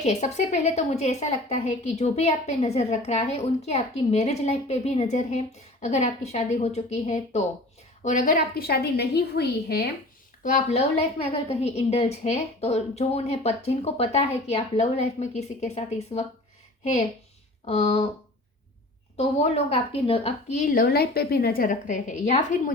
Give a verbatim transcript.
सबसे पहले तो मुझे ऐसा लगता है कि जो भी आप पे नज़र रख रहा है उनकी आपकी मैरिज लाइफ पे भी नज़र है, अगर आपकी शादी हो चुकी है तो। और अगर आपकी शादी नहीं हुई है तो आप लव लाइफ में अगर कहीं इंडल्ज है तो जो उन्हें पत, जिनको पता है कि आप लव लाइफ में किसी के साथ इस वक्त है आ, तो वो लोग आपकी आपकी लव लाइफ पे भी नज़र रख रहे हैं। या फिर